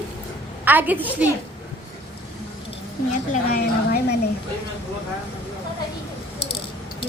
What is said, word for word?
आगे पिछली लगाया ना भाई मैंने।